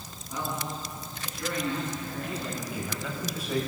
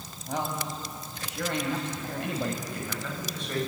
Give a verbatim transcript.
Well, sure ain't anybody can give her nothing to say.